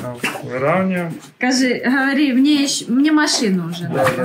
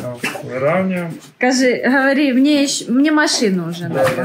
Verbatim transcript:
Выравниваем. Скажи, говори, мне, мне машину уже. Да,